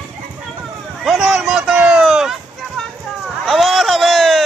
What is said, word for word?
মনের মতো আবার হবে।